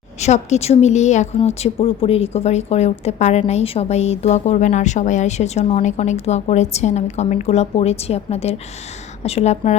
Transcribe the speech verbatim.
সব কিছু মিলিয়ে এখন হচ্ছে পুরোপুরি রিকভারি করে উঠতে পারে নাই। সবাই দোয়া করবেন, আর সবাই আরিশের জন্য অনেক অনেক দোয়া করেছেন। আমি কমেন্টগুলো পড়েছি আপনাদের। আসলে আপনারা